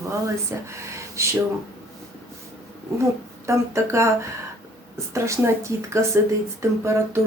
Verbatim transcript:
Здавалося, що ну, там така страшна тітка сидить з температурою.